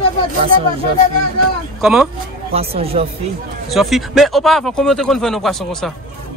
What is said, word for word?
Comment? Poisson Joffy. Joffy. Mais auparavant, comment tu as fait nos poissons comme ça?